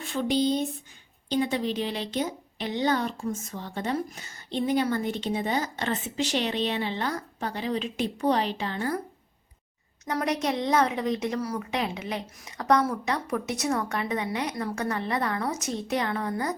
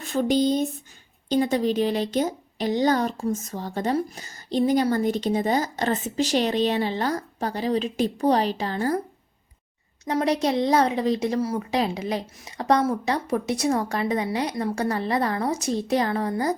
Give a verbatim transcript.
Foodies, ഇന്നത്തെ വീഡിയോയിലേക്ക് എല്ലാവർക്കും സ്വാഗതം. ഇന്ന് ഞാൻ വന്നിരിക്കുന്നത് റെസിപ്പി ഷെയർ ചെയ്യാനല്ല, പകരം ഒരു ടിപ്പുമായിട്ടാണ്. നമ്മുടെയൊക്കെ എല്ലാവരുടെ വീട്ടിലും മുട്ടയുണ്ടല്ലേ. അപ്പോൾ ആ മുട്ട പൊട്ടിച്ച് നോക്കാണ്ട് തന്നെ നമുക്ക് നല്ലതാണോ ചീത്തയാണോ എന്ന്